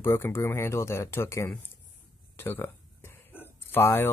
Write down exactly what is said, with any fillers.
broken broom handle that it took him took a file